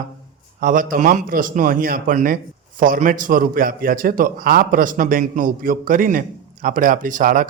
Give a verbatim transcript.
આવા તમામ પ્રશ્નો અહીં આપણને ફોર્મેટ સ્વરૂપે આપ્યા છે. તો આ પ્રશ્ન બેંકનો ઉપયોગ કરીને આપણે આપણી શાળા